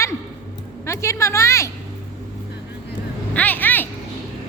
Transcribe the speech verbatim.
มากินมาหน่อยไอ้ไอ้